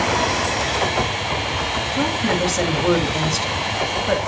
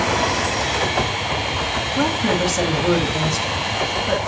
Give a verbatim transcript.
Twelve members said a word against her, but